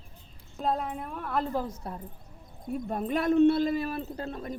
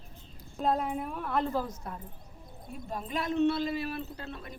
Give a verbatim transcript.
బంగ్లాలోనేమో వాళ్ళు పంచుతారు. ఈ బంగ్లాలు ఉన్న వాళ్ళం ఏమనుకుంటున్నాం కానీ